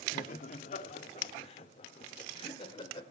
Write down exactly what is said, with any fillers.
(no speech)